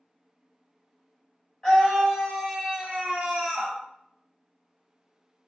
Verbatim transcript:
(no speech)